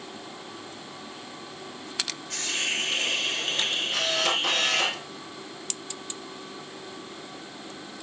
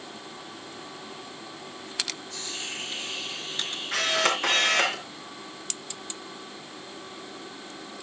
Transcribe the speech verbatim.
(no speech)